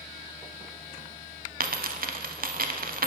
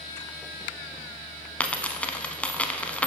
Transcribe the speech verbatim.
(no speech)